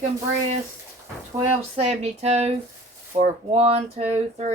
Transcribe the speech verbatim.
chicken breast, twelve seventy-two for one, two, three.